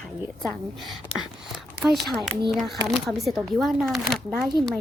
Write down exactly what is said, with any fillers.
ฉายเยอะจังอ่ะไฟฉายอันนี้นะคะมีความพิเศษตรงที่ว่านางหักได้เห็นไหม